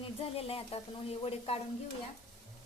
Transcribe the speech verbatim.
नीट झालेलं आहे. आता आपण हे वडे काढून घेऊया.